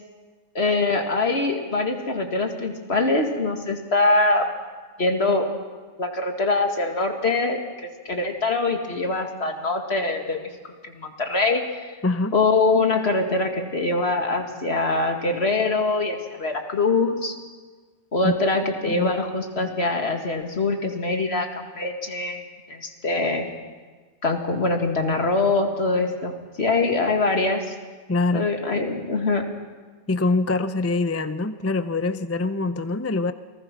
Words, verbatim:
Eh, hay varias carreteras principales. Nos está yendo la carretera hacia el norte, que es Querétaro, y te lleva hasta el norte de, de México, que es Monterrey, Ajá. o una carretera que te lleva hacia Guerrero y hacia Veracruz, otra que te lleva justo hacia, hacia el sur, que es Mérida, Campeche, este, Cancún, bueno, Quintana Roo, todo esto. Sí, hay, hay varias. Claro. Hay, hay- ajá. Y con un carro sería ideal, ¿no? Claro, podría visitar un montón de lugares.